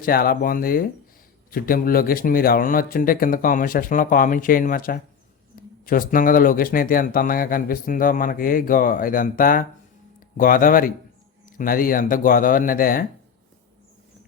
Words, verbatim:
చాలా బాగుంది. చిట్టు టెంపుల్ లొకేషన్ మీరు ఎవరైనా వచ్చుంటే కింద కామెంట్ సెక్షన్లో కామెంట్ చేయండి మచ్చా. చూస్తున్నాం కదా లొకేషన్ అయితే ఎంత అందంగా కనిపిస్తుందో మనకి. గో ఇదంతా గోదావరి నది, ఇదంతా గోదావరి నదే.